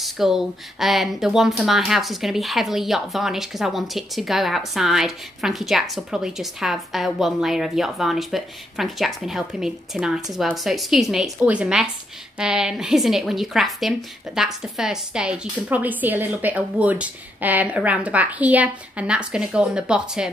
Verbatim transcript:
school. Um, the one for my house is going to be heavily yacht varnish because I want it to go outside. Frankie Jacks will probably just have uh, one layer of yacht varnish, but Frankie Jack's been helping me tonight as well. So excuse me, it's always a mess, um, isn't it, when you're crafting? But that's the first stage. You can probably see a little bit of wood um, around about here, and that's going to go on the bottom.